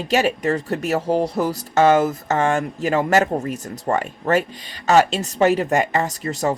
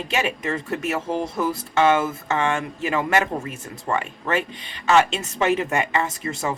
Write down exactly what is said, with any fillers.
I get it. There could be a whole host of, um, you know, medical reasons why, right? Uh, in spite of that, ask yourself